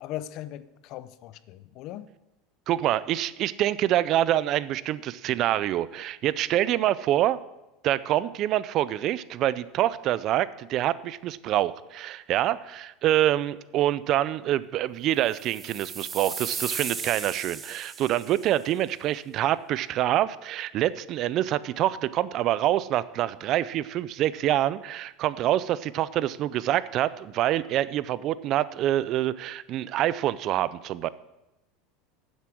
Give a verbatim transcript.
Aber das kann ich mir kaum vorstellen, oder? Guck mal, ich, ich denke da gerade an ein bestimmtes Szenario. Jetzt stell dir mal vor, da kommt jemand vor Gericht, weil die Tochter sagt, der hat mich missbraucht. Ja, ähm, und dann, äh, jeder ist gegen Kindesmissbrauch, das, das findet keiner schön. So, dann wird er dementsprechend hart bestraft. Letzten Endes hat die Tochter, kommt aber raus, nach, nach drei, vier, fünf, sechs Jahren, kommt raus, dass die Tochter das nur gesagt hat, weil er ihr verboten hat, äh, äh, ein iPhone zu haben zum Beispiel.